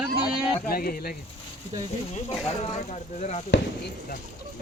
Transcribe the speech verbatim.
लगे लगे